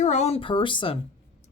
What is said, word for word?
your own person.